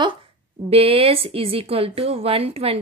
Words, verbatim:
base is equal to one hundred twenty